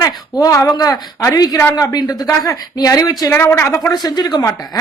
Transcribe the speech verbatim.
ஓ அவங்க அறிவிக்கிறாங்க அப்படின்றதுக்காக நீ அறிவிச்சு இல்லைன்னா அதை கூட செஞ்சிருக்க மாட்டேன்.